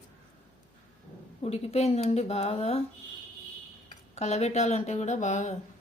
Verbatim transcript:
ఉడికిపోయిందండి. బాగా కలబెట్టాలంటే కూడా బాగా